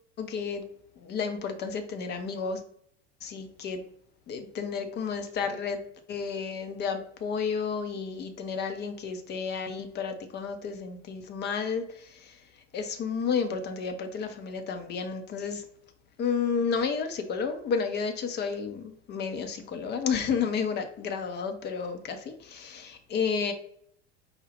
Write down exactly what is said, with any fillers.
Como que la importancia de tener amigos y que de tener como esta red eh, de apoyo y, y tener a alguien que esté ahí para ti cuando te sentís mal es muy importante y aparte la familia también. Entonces, mm, no me he ido al psicólogo. Bueno, yo de hecho soy medio psicóloga, no me he gra- graduado, pero casi. Eh,